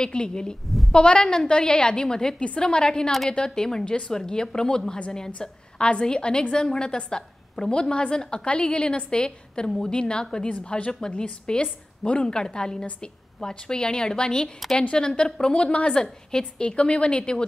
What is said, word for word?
टेकली गेली। पवारांनंतर या यादीमध्ये तिसरं मराठी नाव येतं ते म्हणजे स्वर्गीय प्रमोद महाजन यांचं। आजही अनेक जण म्हणत असतात प्रमोद महाजन अकाली गेले नसते तर मोदींना कधीच भाजपमधली स्पेस भरून काढता आली नसती। वाजपेयी आणि अडवाणी यांच्यानंतर प्रमोद महाजन हेच एकमेव नेते होते